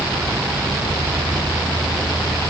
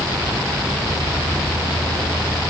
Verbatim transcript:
(no speech)